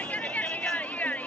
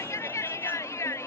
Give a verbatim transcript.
I got it, I got it, you got it, you got it.